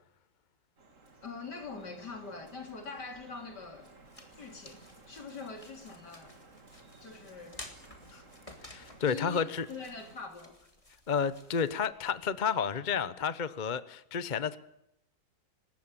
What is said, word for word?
呃，那个我没看过哎，但是我大概知道那个剧情，是不是和之前的，就是对它和之之类的差不多？呃，对它它它它好像是这样，它是和之前的